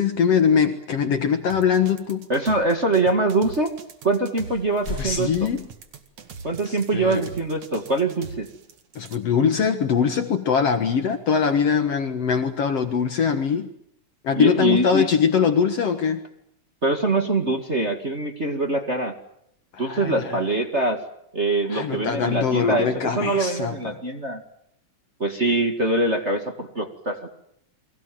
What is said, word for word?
¿Qué me, me, qué me, ¿De qué me estás hablando tú? ¿Eso, eso le llamas dulce? ¿Cuánto tiempo llevas haciendo ¿Sí? esto? ¿Cuánto tiempo eh... llevas haciendo esto? ¿Cuáles dulces? Pues dulces, dulces, pues toda la vida. Toda la vida me han, me han gustado los dulces a mí. ¿A ti no te han gustado de chiquito los dulces o qué? Pero eso no es un dulce. ¿A quién me quieres ver la cara? Dulces, Ay, las paletas, eh, lo Ay, que venden en la tienda. Eso, eso no lo venden en la tienda. Pues sí, te duele la cabeza por lo que estás haciendo.